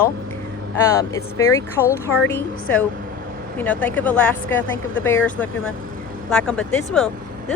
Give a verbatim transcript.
Um, it's very cold hardy, so you know, think of Alaska, think of the bears looking like them, but this will